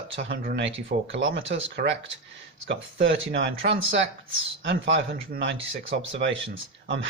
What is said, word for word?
to one hundred eighty-four kilometers, correct. It's got thirty-nine transects and five hundred ninety-six observations. I'm